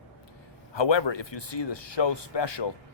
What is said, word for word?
However, if you see the show special